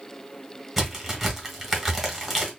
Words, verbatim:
(no speech)